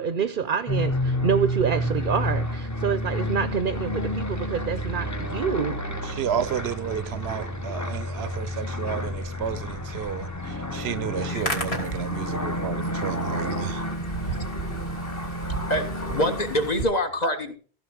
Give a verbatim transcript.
initial audience know what you actually are. So it's like it's not connecting with the people because that's not you. She also didn't really come out uh, of her sexuality and expose it until she knew that she wasn't really making that music with Cardi controlling everything. Hey, one thing, the reason why Cardi